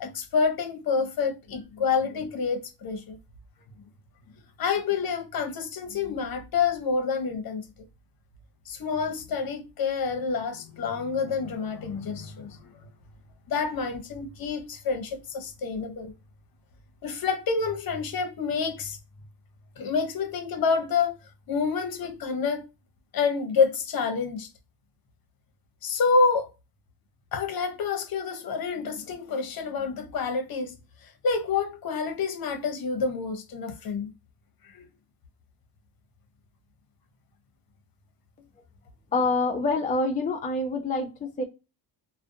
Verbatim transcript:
Expecting perfect equality creates pressure. I believe consistency matters more than intensity. Small steady care lasts longer than dramatic gestures. That mindset keeps friendship sustainable. Reflecting on friendship makes makes me think about the moments we connect and gets challenged. So I would like to ask you this very interesting question about the qualities. Like what qualities matters you the most in a friend? Uh, well, uh, you know, I would like to say